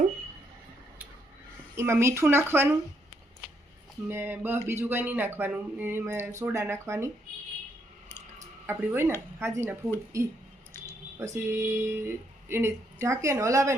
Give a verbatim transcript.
એમાં મીઠું નાખવાનું ને બસ બીજું કંઈ નહીં નાખવાનું. એમાં સોડા નાખવાની આપણી હોય ને હાજીના ફૂલ એ, પછી એને ઢાંકે ને હલાવે